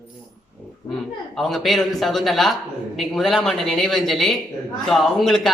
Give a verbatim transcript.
அவங்க பேர் வந்து சகுந்தலா. இன்னைக்கு முதலாம் ஆண்டு நினைவஞ்சலி. ஸோ அவங்களுக்கு